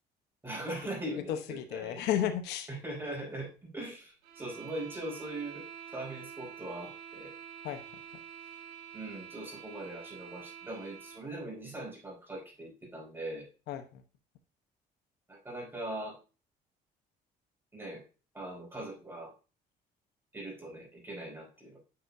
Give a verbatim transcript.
疎すぎて。そうそう、まあ一応そういうサーフィンスポットはあって、はいはいはい。うん、ちょっとそこまで足伸ばして、でもそれでもに、さんじかんかけて行ってたんで、はいはい。なかなかね、あの家族がいるとね、いけないなっていうの